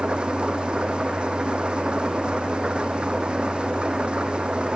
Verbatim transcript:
(no speech)